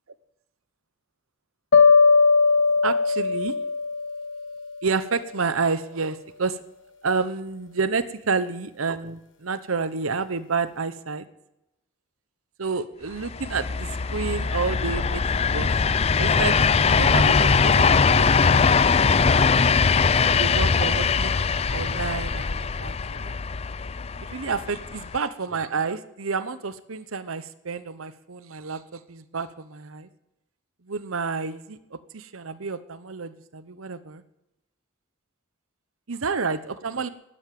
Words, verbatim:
Actually, it affects my eyes, yes, because um genetically and naturally I have a bad eyesight. So looking at the screen all day makes it worse. It's like looking at content online a lot, or watching online and all that. So it really affects. It's bad for my eyes. The amount of screen time I spend on my phone, my laptop is bad for my eyes. Even my is it optician, I be ophthalmologist, I be whatever. Is that right? Ophthalmologist.